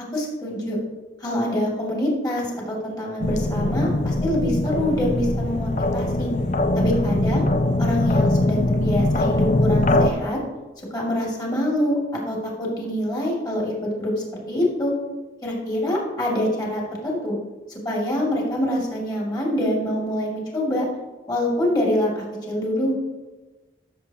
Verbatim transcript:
Aku setuju. Kalau ada komunitas atau tantangan bersama, pasti lebih seru dan bisa memotivasi. Tapi kadang, orang yang sudah terbiasa hidup kurang sehat suka merasa malu atau takut dinilai kalau ikut grup seperti itu. Kira-kira ada cara tertentu supaya mereka merasa nyaman dan mau mulai mencoba, walaupun dari langkah kecil dulu.